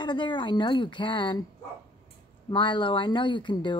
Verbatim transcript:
Out of there, I know you can. Milo, I know you can do it.